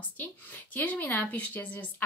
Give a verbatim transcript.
Tiež mi napíšte, že z